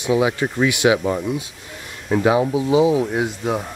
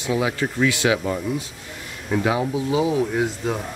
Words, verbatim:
electric reset buttons, and down below is the